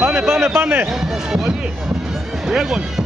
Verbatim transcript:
Πάμε, πάμε, πάμε. Πολύ.